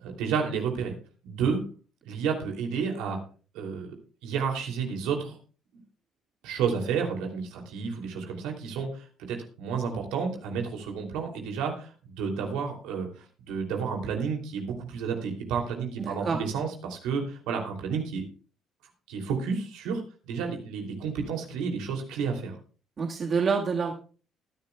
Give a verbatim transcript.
Heu, déjà les repérer. deux, l'I A peut aider à, heu, hiérarchiser les autres choses à faire, de l'administratif ou des choses comme ça, qui sont peut-être moins importantes à mettre au second plan et déjà de d'avoir, heu, de d'avoir un planning qui est beaucoup plus adapté et pas un planning qui part dans tous les D'accord. sens parce que voilà, un planning qui est qui est focus sur déjà les les les compétences clés et les choses clés à faire. Donc c'est de l'ordre de l'or